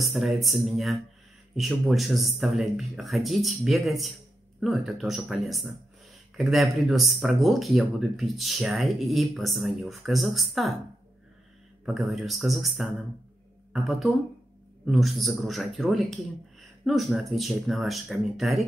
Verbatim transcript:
старается меня еще больше заставлять ходить, бегать. Ну, это тоже полезно. Когда я приду с прогулки, я буду пить чай и позвоню в Казахстан. Поговорю с Казахстаном. А потом нужно загружать ролики, нужно отвечать на ваши комментарии.